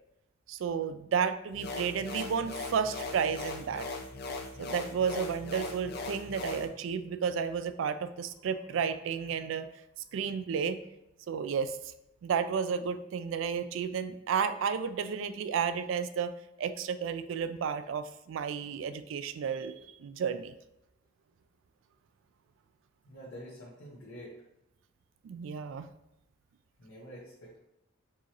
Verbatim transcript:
So that we played and we won first prize in that. So that was a wonderful thing that I achieved because I was a part of the script writing and uh, screenplay. So yes, that was a good thing that I achieved, and I, I would definitely add it as the extracurricular part of my educational journey. Yeah, that is something great. Yeah. Never expect.